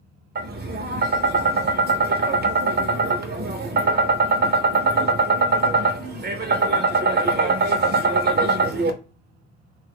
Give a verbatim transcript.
(no speech)